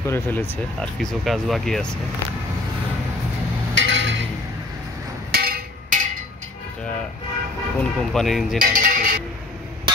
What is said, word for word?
করে ফেলেছে, আর কিছু কাজ বাকি আছে। এটা কোন কোম্পানির ইঞ্জিন?